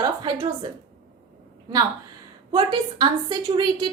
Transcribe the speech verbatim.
of hydrogen. Now, what is unsaturated